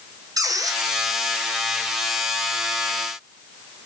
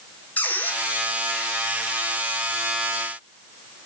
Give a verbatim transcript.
(no speech)